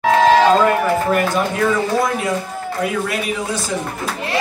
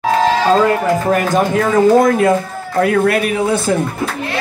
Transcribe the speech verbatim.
All right, my friends, I'm here to warn you. Are you ready to listen?